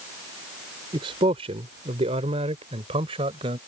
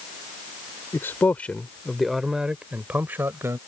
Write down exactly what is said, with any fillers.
Expulsion of the automatic and pump shotgun